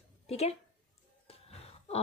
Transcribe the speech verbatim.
ठीक है।